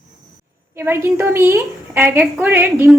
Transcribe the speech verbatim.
এবার কিন্তু আমি এক এক করে ডিম